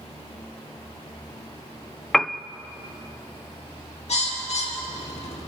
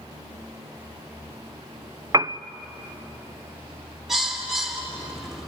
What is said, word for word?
(no speech)